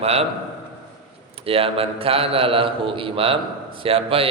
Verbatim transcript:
imam, ya man kana lahu imam, siapa yang